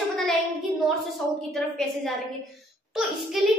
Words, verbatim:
पता लगेगा कि नॉर्थ से साउथ की तरफ कैसे जा रही है। तो इसके लिए